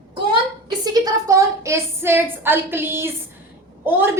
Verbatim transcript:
कौन, किसी की तरफ कौन, एसिड्स, अल्कलीज और